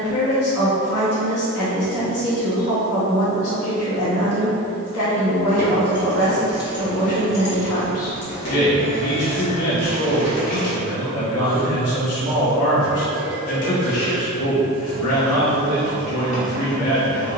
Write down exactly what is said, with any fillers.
appearance of tightness and its tendency to hop from one subject to another stand in the way of the progressive promotion many times. Yet, these two men sold each of them a gun and some small arms and took the ship's gold and ran off with it to join the three bad men